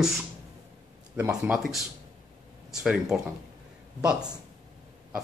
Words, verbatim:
The mathematics, it's very important. But